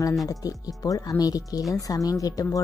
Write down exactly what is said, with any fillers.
നടത്തി. ഇപ്പോൾ അമേരിക്കയിലും സമയം കിട്ടുമ്പോൾ